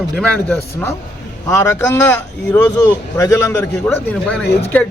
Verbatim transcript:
Demand చేస్తున్నాం. ఆ రకంగా ఈరోజు ప్రజలందరికీ కూడా దీనిపైన ఎడ్యుకేట్